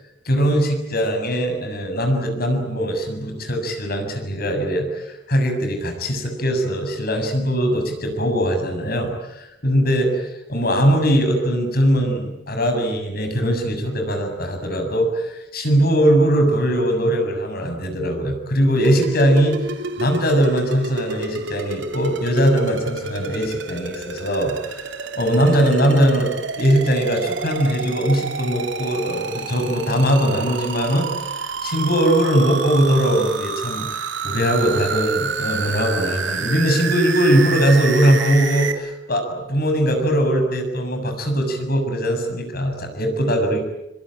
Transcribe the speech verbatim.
결혼식장에 에, 남자 남뭐 신부 측 신랑 측 해가 이래 하객들이 같이 섞여서 신랑 신부도 직접 보고 하잖아요. 그런데 뭐 아무리 어떤 젊은 아랍인의 결혼식에 초대받았다 하더라도 신부 얼굴을 보려고 노력을 하면 안 되더라고요. 그리고 예식장이 남자들만 참석하는 예식장이 있고 여자들만 참석하는 예식장이 있어서 어, 남자는 남자는 예식장에 가 축하를 해주고 음식도 먹고 저거 담하고 나누지만은 신부 얼굴을 못 보고 돌아오는 게 참 우리하고 다른 어, 문화구나. 우리는 신부 일부러 일부러 가서 얼굴 한번 보고 부모님과 걸어올 때 또 뭐 박수도 치고 그러지 않습니까? 자, 예쁘다 그러고